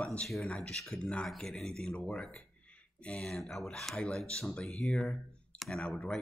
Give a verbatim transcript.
buttons here and I just could not get anything to work. And I would highlight something here and I would right